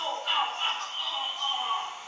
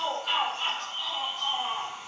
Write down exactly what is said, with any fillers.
(no speech)